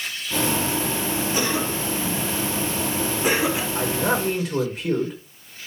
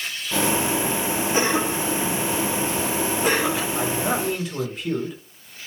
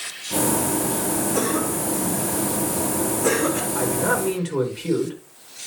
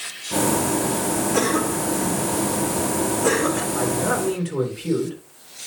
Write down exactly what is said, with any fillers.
I do not mean to impute